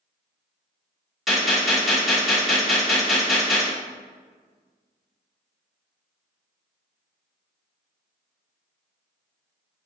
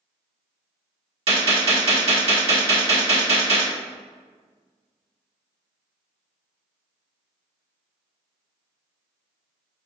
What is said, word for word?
(no speech)